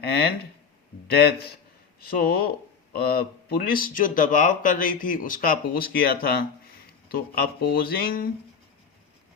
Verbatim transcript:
and death. So uh, police जो दबाव कर रही थी उसका अपोज किया था, तो opposing